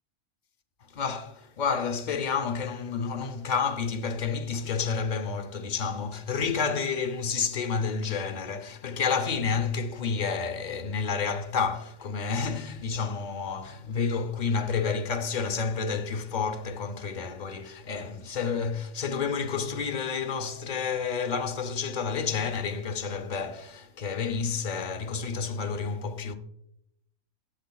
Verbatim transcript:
Ah, guarda, speriamo che non, no- non capiti perché mi dispiacerebbe molto, diciamo, ricadere in un sistema del genere, perché alla fine anche qui è nella realtà, come diciamo, vedo qui una prevaricazione sempre del più forte contro i deboli. E se, se dobbiamo ricostruire le nostre- la nostra società dalle ceneri, mi piacerebbe che venisse ricostruita su valori un po' più